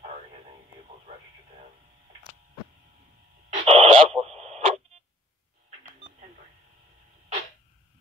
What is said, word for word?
Already has any vehicles registered to him? That's what.